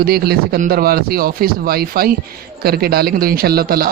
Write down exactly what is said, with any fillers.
देख ले Sikandar Warsi office wifi करके डालेंगे तो इंशाल्लाह ताला